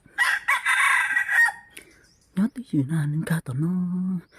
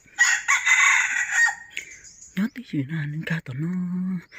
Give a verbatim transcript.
nhớ tí gì nào nên ca tao nó